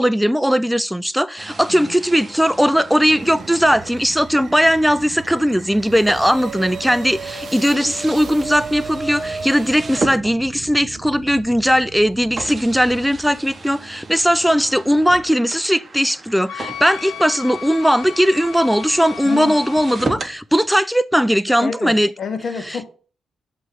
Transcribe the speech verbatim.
olabilir mi? Olabilir sonuçta. Atıyorum kötü bir editör or- orayı yok düzelteyim. İşte atıyorum bayan yazdıysa kadın yazayım gibi hani anladın hani kendi ideolojisine uygun düzeltme yapabiliyor. Ya da direkt mesela dil bilgisinde eksik olabiliyor. Güncel e, dil bilgisi güncellemelerini takip etmiyor. Mesela şu an işte unvan kelimesi sürekli değişip duruyor. Ben ilk başladığımda unvandı, geri ünvan oldu. Şu an unvan oldu mu olmadı mı? Bunu takip etmem gerekiyor anladın evet, mı? Hani evet evet çok